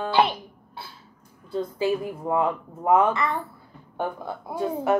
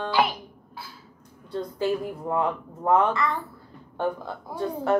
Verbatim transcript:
um, just daily vlog vlogs of uh, just us